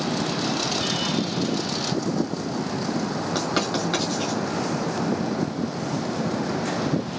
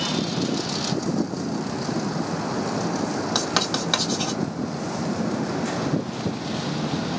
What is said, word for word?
(no speech)